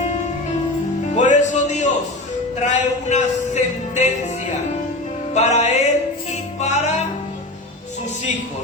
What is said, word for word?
Por eso Dios trae una sentencia para él y para sus hijos.